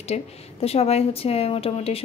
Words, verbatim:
তো সবাই হচ্ছে মোটামুটি